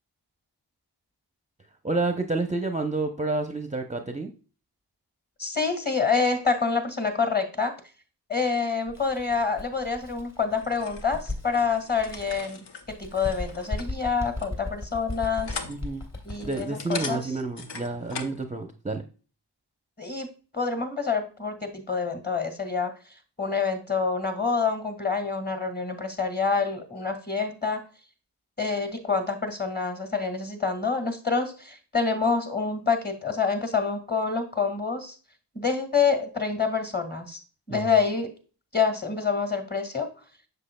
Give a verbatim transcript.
Hola, ¿qué tal? Estoy llamando para solicitar catering. Sí, sí, eh, está con la persona correcta. Eh, me podría, le podría hacer unas cuantas preguntas para saber bien qué tipo de evento sería, cuántas personas Ujú. y De- esas Decime nomás, decime cosas. nomás. Ya, hazme tu pregunta. Dale. Y podremos empezar por qué tipo de evento es. ¿Sería un evento, una boda, un cumpleaños, una reunión empresarial, una fiesta? Eh, ¿y cuántas personas estarían necesitando? Nosotros tenemos un paquete, o sea, empezamos con los combos desde treinta personas. Desde Ujú. ahí ya se- empezamos a hacer precio.